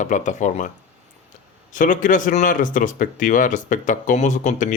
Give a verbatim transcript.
la plataforma. Solo quiero hacer una retrospectiva respecto a cómo su contenido